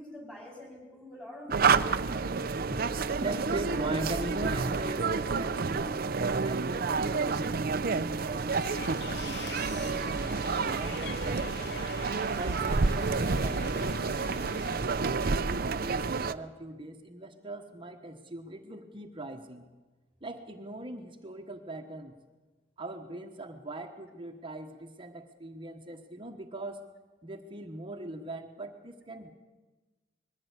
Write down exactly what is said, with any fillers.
The bias and improve a lot of that's good. That's good. Something out here. That's a few days, investors might assume it will keep rising, like ignoring historical patterns. Our brains are wired to prioritize recent experiences, you know, because they feel more relevant, but this can